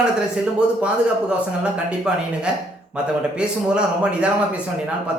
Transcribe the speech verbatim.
செல்லும் போது பாதுகாப்பு கவசங்கள்லாம் கண்டிப்பாக அணியணுங்க. மற்றவங்கள்ட்ட பேசும்போதெல்லாம் ரொம்ப நிதானமாக பேச வேண்டிய நாள் பார்த்து